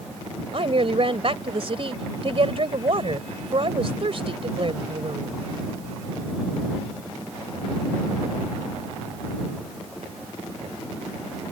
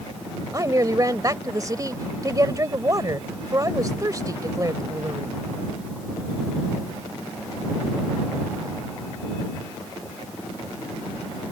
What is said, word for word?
I merely ran back to the city to get a drink of water, for I was thirsty, declared the balloon.